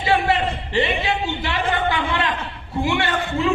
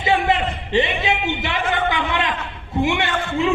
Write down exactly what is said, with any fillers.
के अंदर एक एक उजागर हमारा खून है, खून